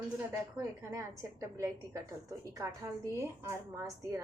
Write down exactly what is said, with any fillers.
বন্ধুরা দেখো এখানে আছে একটা বিলাইতি কাঁঠাল, তো এই কাঁঠাল দিয়ে আর মাছ দিয়ে